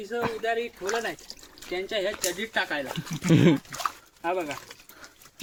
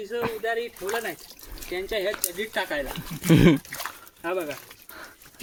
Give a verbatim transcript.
उदारी ठेवलं नाही त्यांच्या ह्या चडीत टाकायला. हा बघा